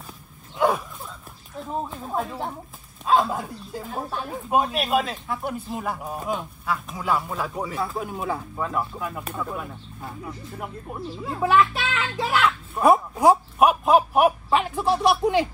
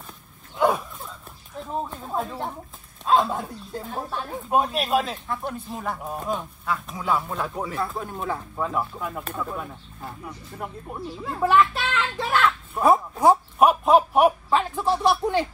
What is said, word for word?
Aduh, aduh. Amari emo. Kau ni, kau ni. Aku ni semula. Ah, mula, mula kau ni. Aku ni mula. Kau mana? Kau mana kita tu mana? Ha. Senang ikut ni. Di belakang gerak. Hop, hop, hop, hop, hop. Balik suka tu aku ni.